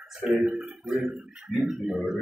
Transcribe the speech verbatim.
Sí, oui.